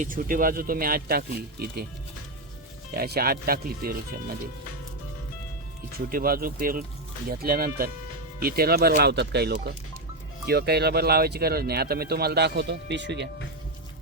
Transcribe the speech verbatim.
छोटी बाजू तुम्ही आत टाकली इथे, अशी आत टाकली पेरूच्या मध्ये, ही छोटी बाजू पेरू घेतल्यानंतर इथे रबर लावतात काही लोक, किंवा काही रबर लावायची गरज नाही. आता मी तुम्हाला दाखवतो. पिशवी घ्या.